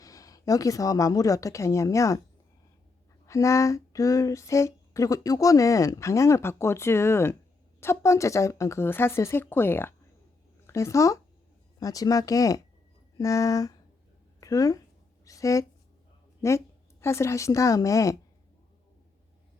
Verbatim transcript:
여기서 마무리 어떻게 하냐면 하나, 둘, 셋. 그리고 이거는 방향을 바꿔준 첫 번째 짧, 그 사슬 세 코예요. 그래서 마지막에 하나, 둘, 셋, 넷 사슬 하신 다음에